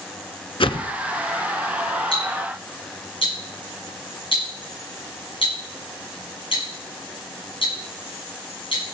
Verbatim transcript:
(no speech)